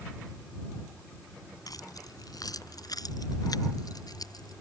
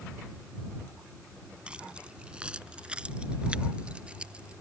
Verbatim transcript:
(no speech)